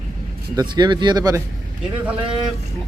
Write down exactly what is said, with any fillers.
ਦੱਸੀਏ ਵੀ ਜੀ ਇਹਦੇ ਬਾਰੇ। ਇਹਦੇ ਥੱਲੇ